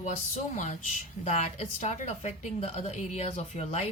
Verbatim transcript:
was so much that it started affecting the other areas of your life.